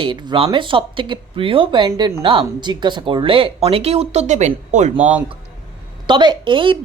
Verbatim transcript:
রামের সব থেকে প্রিয় ব্যান্ডের নাম জিজ্ঞাসা করলে অনেকেই উত্তর দেবেন ওল্ড মঙ্ক। তবে এই